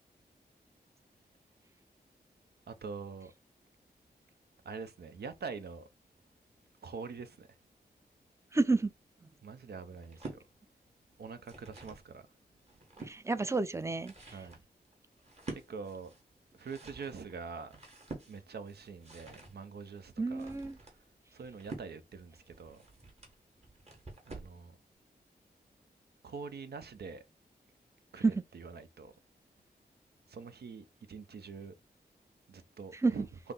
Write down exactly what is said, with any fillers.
あと、あれですね、屋台の氷ですね。マジで危ないんですよ。お腹下しますから。はやっぱそうですよね。い。結構、フルーツジュースがめっちゃ美味しいんで、マンゴージュースうとか、ーん。そういうの屋台で売ってるんですけど、あの、氷なしでくれって言わないと、その日一日中ずっとホ